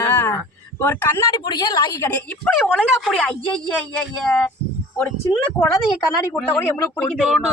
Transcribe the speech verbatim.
ஒரு கண்ணாடி பிடிக்க லாகி கிடையாது. இப்படி ஒழுங்கா பிடி. ஐய ஒரு சின்ன குழந்தைங்க கண்ணாடி கொடுத்தா கூட எப்படி பிடிக்குது.